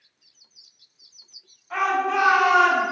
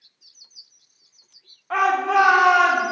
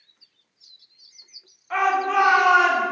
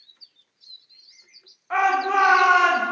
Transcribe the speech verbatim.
(no speech)